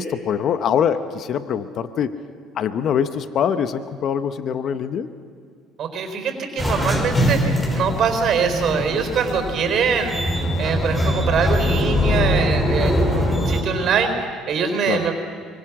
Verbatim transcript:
esto por error. Ahora quisiera preguntarte, ¿alguna vez tus padres han comprado algo sin error en línea? Okey, fíjate que normalmente no pasa eso. Ellos cuando quieren, eh, por ejemplo, comprar algo en línea, en en sitio online, ellos me Claro. me